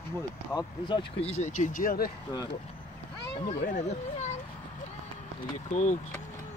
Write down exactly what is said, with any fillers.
뭐 다 인사시켜 이제 이제 이제 하래. 네. 엄마 왜 내려? 이게 꼭